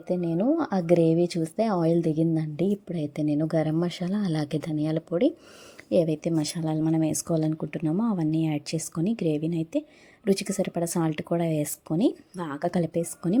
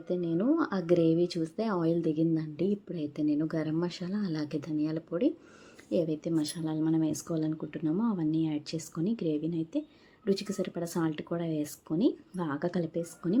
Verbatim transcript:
అయితే నేను ఆ గ్రేవీ చూస్తే ఆయిల్ దిగిందండి. ఇప్పుడైతే నేను గరం మసాలా అలాగే ధనియాల పొడి ఏవైతే మసాలాలు మనం వేసుకోవాలనుకుంటున్నామో అవన్నీ యాడ్ చేసుకొని గ్రేవీని అయితే రుచికి సరిపడా సాల్ట్ కూడా వేసుకొని బాగా కలిపేసుకొని